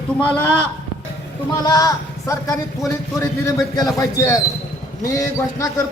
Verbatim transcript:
तुम्हाला तुम्हाला सरकारने त्वरित त्वरित निलंबित केलं पाहिजे. मी घोषणा करतो.